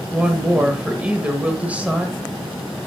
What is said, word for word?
one more for either, we'll decide